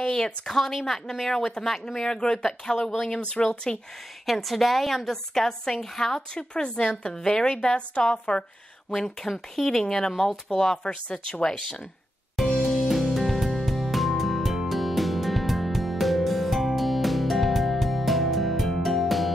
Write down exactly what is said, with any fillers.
Hey, it's Connie McNamara with the McNamara Group at Keller Williams Realty, and today I'm discussing how to present the very best offer when competing in a multiple offer situation.